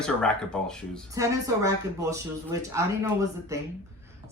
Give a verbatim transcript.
or racquetball shoes? Tennis or racquetball shoes, which I didn't know was a thing.